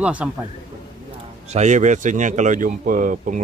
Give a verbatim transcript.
Allah sampai. Saya biasanya kalau jumpa pengundi